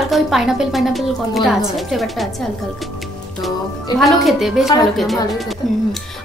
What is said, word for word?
হালকা ওই pineapple pineapple গন্ধটা আছে, ফ্লেভারটা আছে হালকা হালকা। তো ভালো খেতে, বেশ ভালো খেতে।